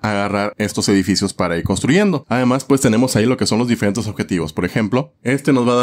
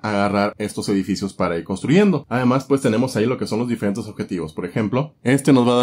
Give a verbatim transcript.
agarrar estos edificios para ir construyendo. Además, pues tenemos ahí lo que son los diferentes objetivos. Por ejemplo, este nos va a dar